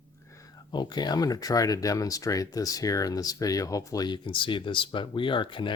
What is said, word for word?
Okay, I'm going to try to demonstrate this here in this video. Hopefully you can see this, but we are connected